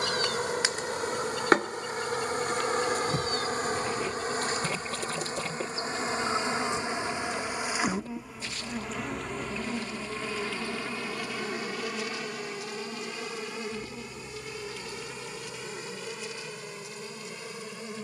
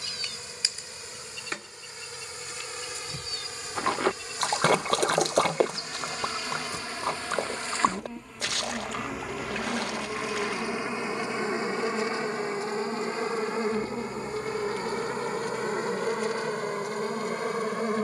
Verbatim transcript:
(no speech)